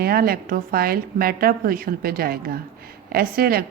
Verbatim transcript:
नया electrophile Meta position पे जाएगा। ऐसे